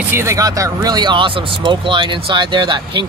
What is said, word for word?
See, they got that really awesome smoke line inside there, that pink